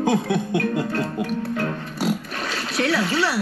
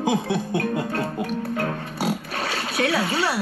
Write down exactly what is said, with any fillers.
谁冷不冷？